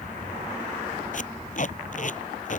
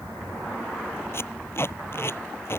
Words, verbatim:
(no speech)